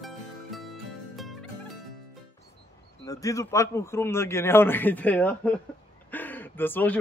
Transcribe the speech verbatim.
На Дидо пак му хрумна гениална идея да сложи